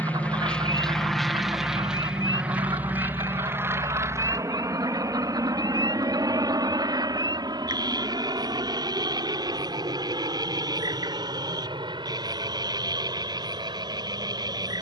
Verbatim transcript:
(no speech)